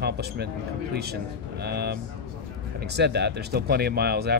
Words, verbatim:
accomplishment and completion. Um, having said that, there's still plenty of miles after